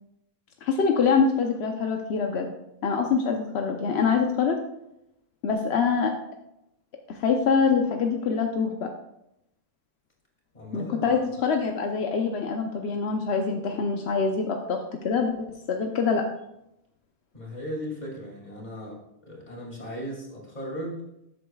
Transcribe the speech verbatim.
حاسة إن الكلية عملت فيها ذكريات حلوة كتيرة بجد. أنا أصلًا مش عايزة أتخرّج، يعني أنا عايزة أتخرّج بس أنا خايفة الحاجات دي كلّها تروح بقى. لو كنت عمومًا عايز تتخرّج هيبقى زي أي بني آدم طبيعي، إن هو مش عايز يمتحن، مش عايز يبقى في ضغط كده، بس غير كده لأ. ما هي دي الفكرة، يعني أنا أنا مش عايز أتخرّج